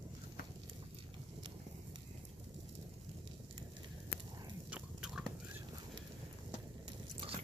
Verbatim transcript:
(no speech)